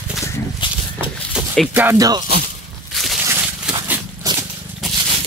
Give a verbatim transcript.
Ikaw daw.